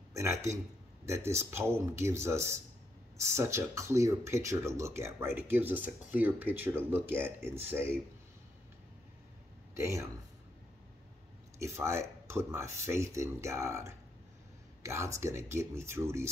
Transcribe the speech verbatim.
And I think that this poem gives us such a clear picture to look at, right? It gives us a clear picture to look at and say, damn, if I put my faith in God, God's going to get me through these